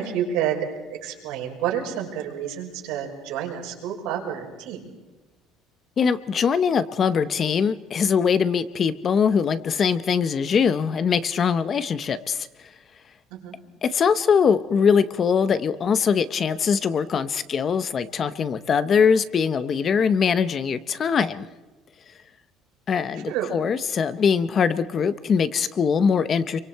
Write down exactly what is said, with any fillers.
If you could explain, what are some good reasons to join a school club or team? You know, joining a club or team is a way to meet people who like the same things as you and make strong relationships. Hmm. It's also really cool that you also get chances to work on skills like talking with others, being a leader, and managing your time. And of True. course, uh, being part of a group can make school more interesting